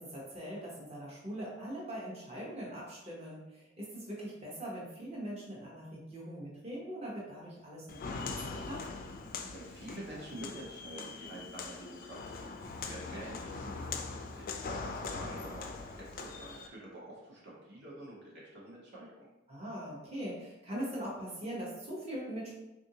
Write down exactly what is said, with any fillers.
Es erzählt, dass in seiner Schule alle bei Entscheidungen abstimmen. Ist es wirklich besser, wenn viele Menschen in einer Regierung mitreden oder wird dadurch alles nur einfacher? Wenn viele Menschen mitentscheiden, wie ein Land angefangen werden mehr Interessen führt aber oft zu stabileren und gerechteren Entscheidungen. Ah, okay. Kann es denn auch passieren, dass zu viel mit